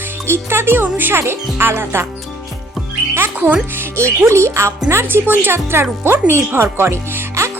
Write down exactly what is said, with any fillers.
ইত্যাদি অনুসারে আলাদা। এখন এগুলি আপনার জীবনযাত্রার উপর নির্ভর করে।